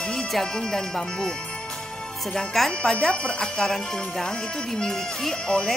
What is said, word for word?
di jagung dan bambu. Sedangkan pada perakaran tunggang itu dimiliki oleh